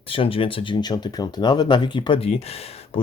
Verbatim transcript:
tysiąc dziewięćset dziewięćdziesiąty piąty. Nawet na Wikipedii